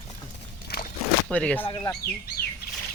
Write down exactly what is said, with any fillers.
পড়ে গেছে।